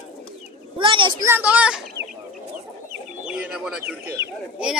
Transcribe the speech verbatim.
Ulan Esmi'den daha. Bu yine bana Türkiye. Yine.